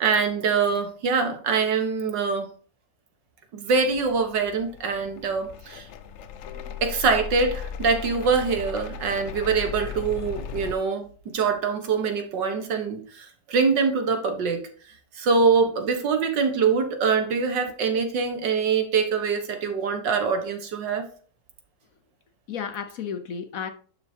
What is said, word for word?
And uh, yeah, I am uh, very overwhelmed and uh, excited that you were here and we were able to, you know, jot down so many points and bring them to the public. So, before we conclude, uh, do you have anything, any takeaways that you want our audience to have? Yeah, absolutely. I